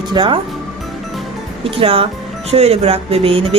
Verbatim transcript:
İkra. İkra. Şöyle bırak bebeğini.